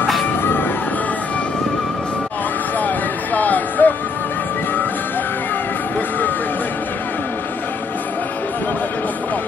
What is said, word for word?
Quick, quick, quick, quick. Come on.